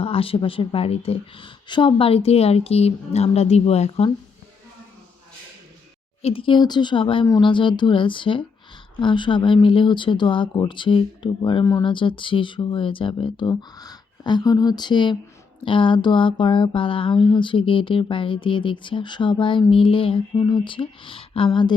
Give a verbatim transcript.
আশেপাশের বাড়িতে, সব বাড়িতে আর কি আমরা দিব এখন। এদিকে হচ্ছে সবাই মোনাজাত ধরেছে, সবাই মিলে হচ্ছে দোয়া করছে, একটু পরে মোনাজাত শেষ হয়ে যাবে। তো এখন হচ্ছে দোয়া করার পালা। আমি হচ্ছে গেটের বাইরে দিয়ে দেখছি আর সবাই মিলে এখন হচ্ছে আমাদের